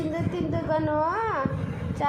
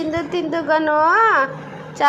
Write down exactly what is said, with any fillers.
ತಿಂದು ತಿಂದು ಗನು